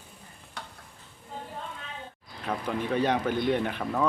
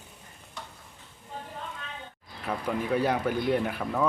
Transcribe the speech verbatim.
ครับตอนนี้ก็ย่างไปเรื่อยๆนะครับเนาะ